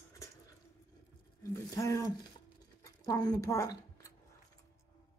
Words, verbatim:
and potato falling apart.